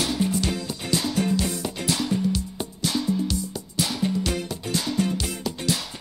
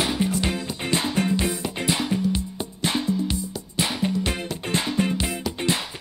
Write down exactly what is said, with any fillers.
(no speech)